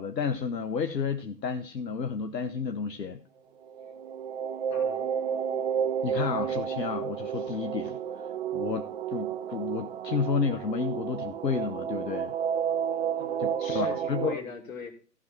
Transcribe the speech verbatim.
但是呢，我也其实也挺担心的，我有很多担心的东西。嗯你看啊，首先啊，我就说第一点，我就就我听说那个什么英国都挺贵的嘛，对不对？就对吧？是所以说挺贵的，对。